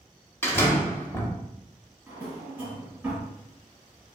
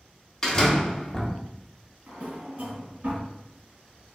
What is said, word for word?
(no speech)